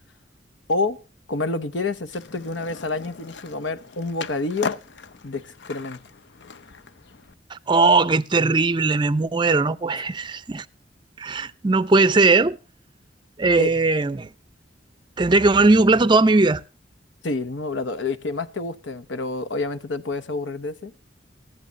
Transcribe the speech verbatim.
O comer lo que quieres, excepto que una vez al año tienes que comer un bocadillo de excremento. Oh, qué terrible, me muero, no puede ser. No puede ser. Eh, tendría que comer el mismo plato toda mi vida. Sí, el mismo plato, el que más te guste, pero obviamente te puedes aburrir de ese.